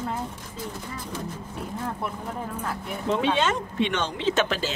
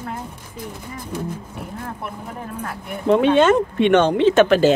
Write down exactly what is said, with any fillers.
ไหมสี่ห้าคนสี่ห้าคนเขาก็ได้น้ำหนักเยอะบอกไม่ยังพี่น้องมีแต่ประแด